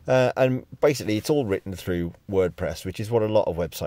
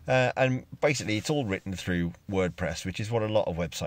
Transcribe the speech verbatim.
Uh, and basically, it's all written through WordPress, which is what a lot of websites